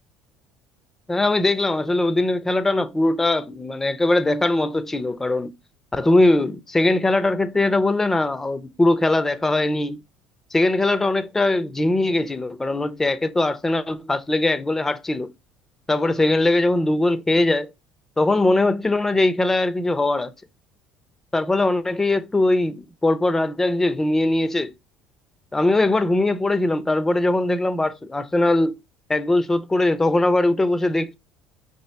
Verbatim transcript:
হ্যাঁ আমি দেখলাম আসলে ওদিনের খেলাটা না পুরোটা মানে একেবারে দেখার মতো ছিল। কারণ আর তুমি সেকেন্ড খেলাটার ক্ষেত্রে যেটা বললে না, পুরো খেলা দেখা হয়নি। সেকেন্ড খেলাটা অনেকটা ঝিমিয়ে গেছিল, কারণ হচ্ছে একে তো আর্সেনাল ফার্স্ট লেগে এক গোলে হারছিল, তারপরে সেকেন্ড লেগে যখন দু গোল খেয়ে যায় তখন মনে হচ্ছিল না যে এই খেলায় আর কিছু হওয়ার আছে। তার ফলে অনেকেই একটু ওই পরপর রাত জাগিয়ে ঘুমিয়ে নিয়েছে। আমিও একবার ঘুমিয়ে পড়েছিলাম, তারপরে যখন দেখলাম বার্স- আর্সেনাল এক গোল শোধ করেছে তখন আবার উঠে বসে দেখ